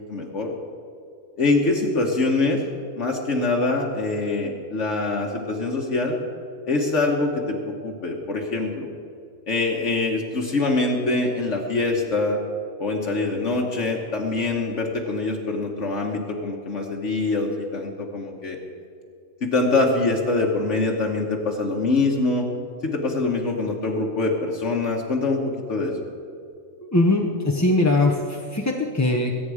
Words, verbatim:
Mejor. ¿En qué situaciones, más que nada, eh, la aceptación social es algo que te preocupe? Por ejemplo, eh, eh, exclusivamente en la fiesta o en salir de noche, también verte con ellos, pero en otro ámbito, como que más de día, o si tanto como que, si tanta fiesta de por media también te pasa lo mismo, si te pasa lo mismo con otro grupo de personas, cuéntame un poquito de eso. Ujú. Sí, mira, fíjate que